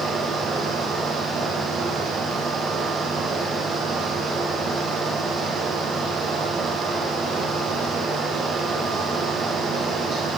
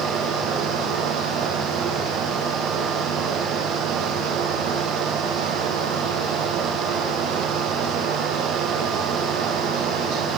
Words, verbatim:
(no speech)